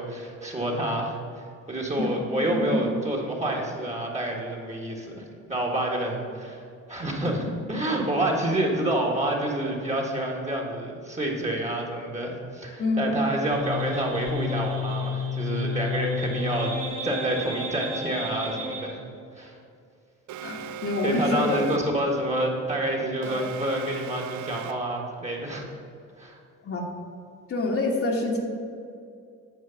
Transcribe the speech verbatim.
说他，我就说我我又没有做什么坏事啊，大概就是这么个意思。然后我爸就很，我爸其实也知道我妈就是比较喜欢这样子碎嘴啊什么的，但他还是要表面上维护一下我妈嘛，就是两个人肯定要站在同一战线啊什么的。所以他当时都说什么，大概意思就是说你不能跟你妈这么讲话啊之类的。好，这种类似的事情